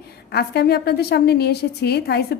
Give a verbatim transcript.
আজকে আমি আপনাদের সামনে নিয়ে এসেছি থাই স্যুপ